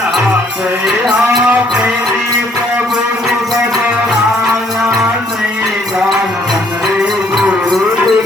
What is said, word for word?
(no speech)